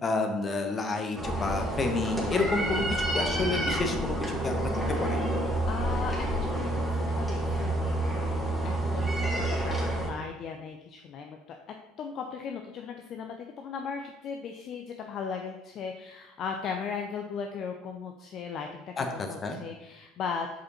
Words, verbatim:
আম আ light বা framing এরকম কোন কিছু কি আসলে বিশেষ কোন কিছু কি আপনার চোখে পড়ে? আ এখন এখন কোনো আইডিয়া নেই, কিছু নাই। বাট একদম কমপ্লিটলি নতুন যখন একটা সিনেমা দেখি, তখন আমার সবচেয়ে বেশি যেটা ভাল লাগে হচ্ছে আ ক্যামেরা অ্যাঙ্গেল গুলা কিরকম হচ্ছে, লাইটিং টা আচ্ছা, কেমন আচ্ছা। হচ্ছে বা